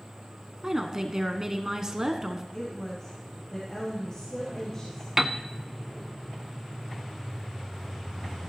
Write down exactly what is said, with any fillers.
I don't think there are many mice left on... It was that Ellen was so anxious